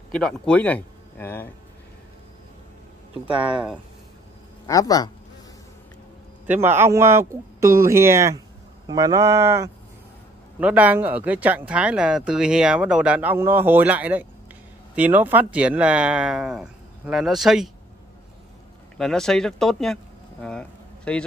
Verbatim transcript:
cái đoạn cuối này. Đấy. Chúng ta áp vào. Thế mà ong từ hè mà nó nó đang ở cái trạng thái là từ hè bắt đầu đàn ong nó hồi lại đấy, thì nó phát triển là là nó xây là nó xây rất tốt nhé. Đó, xây rất